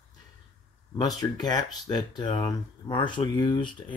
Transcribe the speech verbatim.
mustard caps that um, Marshall used,